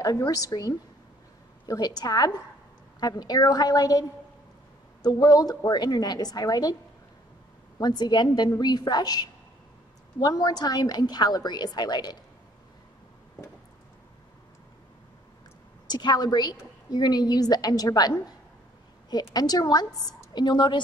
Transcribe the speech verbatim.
of your screen, you'll hit tab, have an arrow highlighted, the world or internet is highlighted. Once again, then refresh. One more time and calibrate is highlighted. To calibrate, you're going to use the enter button. Hit enter once and you'll notice